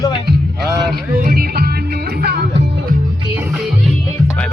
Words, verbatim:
Bye.